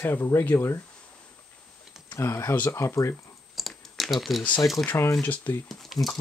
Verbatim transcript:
have a regular, uh, how does it operate without the cyclotron, just the include